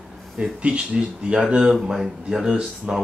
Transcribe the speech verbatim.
They teach this, the other my the other snout